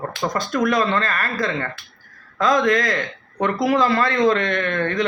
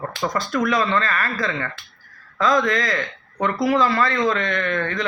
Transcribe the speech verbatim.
so first உள்ளே வந்தோடனே ஆங்கருங்க, அதாவது ஒரு குமுதம் மாதிரி ஒரு இதில்